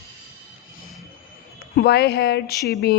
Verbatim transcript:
Why had she been